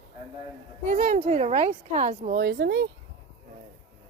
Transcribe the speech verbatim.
He's into the race cars more, isn't he?